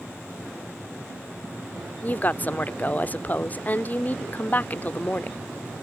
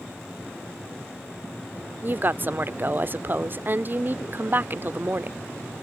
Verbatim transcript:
You've got somewhere to go, I suppose, and you needn't come back until the morning.